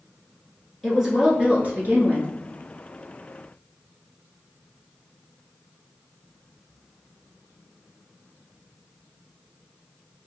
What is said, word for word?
It was well built to begin with.